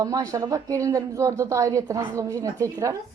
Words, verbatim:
Maşallah bak gelinlerimiz orada da ayrıyeten hazırlamış yine tekrar.